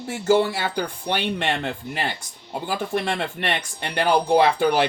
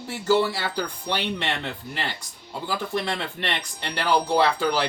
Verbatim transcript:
be going after Flame Mammoth next. I'll be going after Flame Mammoth next, and then I'll go after, like,